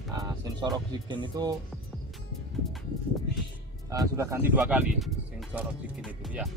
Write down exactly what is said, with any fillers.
Nah, sensor oksigen itu uh, sudah ganti dua kali sensor oksigen itu ya.